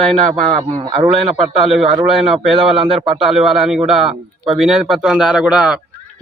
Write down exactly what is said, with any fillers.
అయిన అరువులైన పట్టాలు అరువులైన పేదవాళ్ళందరూ పట్టాలు ఇవ్వాలని కూడా వినతి పత్రం ద్వారా కూడా